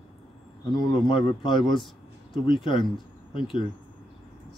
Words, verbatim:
And all of my reply was the weekend. Thank you.